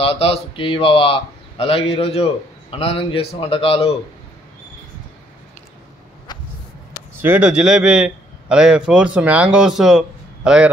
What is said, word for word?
తాత సుఖీ భవ. అలాగే ఈరోజు అన్నానం చేసిన వంటకాలు స్వీట్ జిలేబీ, అలాగే ఫ్రూట్స్ మ్యాంగోస్, అలాగే